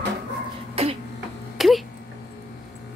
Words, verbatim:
Come here. Come here.